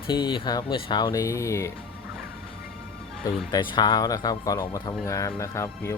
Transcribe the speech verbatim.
ที่ครับเมื่อเช้านี้ตื่นแต่เช้านะครับก่อนออกมาทำงานนะครับมีโอ